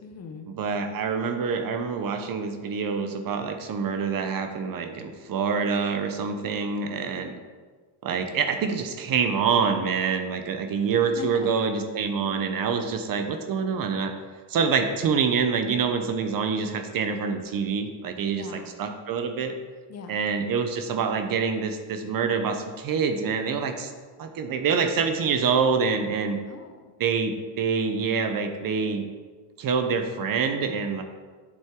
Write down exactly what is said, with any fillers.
But I remember I remember watching this video, it was about, like, some murder that happened, like, in Florida or something, and, like, eh, I think it just came on, man, like a like a year or two ago, it just came on, and I was just like, "What's going on?" And I started, like, tuning in, like, you know, when something's on, you just kinda stand in front of the T V, like, and you're just, like, Yeah. stuck for a little bit, Yeah. and it was just about, like, getting this this murder about some kids, man, they were, like, s fucking like, they were, like, seventeen years old, and and Oh. they they yeah, like, they killed their friend and, li